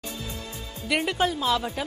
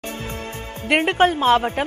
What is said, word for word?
திண்டுக்கல் மாவட்டம்